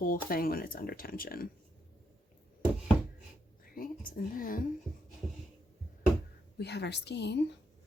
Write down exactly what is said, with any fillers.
whole thing when it's under tension. All right, and then we have our skein.